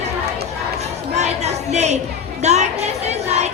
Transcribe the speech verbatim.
Brightest day. Darkness and light